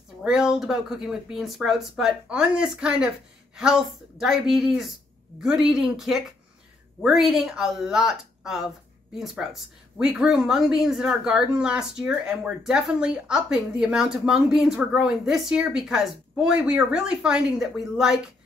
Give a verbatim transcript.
thrilled about cooking with bean sprouts, but on this kind of health, diabetes, good eating kick, we're eating a lot of bean sprouts. We grew mung beans in our garden last year, and we're definitely upping the amount of mung beans we're growing this year because, boy, we are really finding that we like